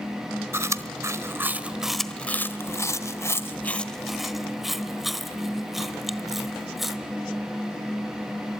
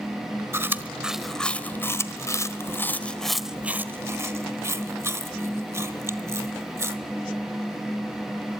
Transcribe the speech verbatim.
(no speech)